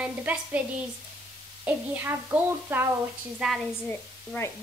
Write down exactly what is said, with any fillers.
And the best bit is if you have gold flour, which is that is it right